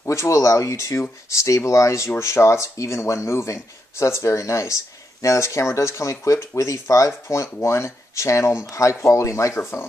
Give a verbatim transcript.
which will allow you to stabilize your shots even when moving. So that's very nice. Now this camera does come equipped with a five point one channel high quality microphone.